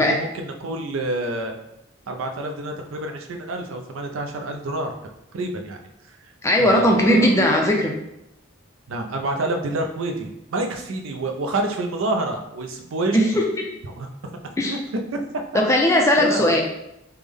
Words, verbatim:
ممكن نقول أربعة آلاف دينار تقريبا عشرين ألف أو ثمانية عشر ألف دولار تقريبا يعني. ايوه رقم كبير جدا على فكره. نعم أربعة آلاف دينار كويتي ما يكفيني وخارج في المظاهره ويسبويش. طب خليني اسالك سؤال،